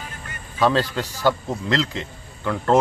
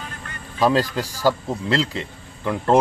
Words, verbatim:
हम इस पे सबको मिल के कंट्रोल